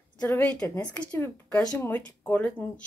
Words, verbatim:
Здравейте! Днес ще ви покажа моите коледни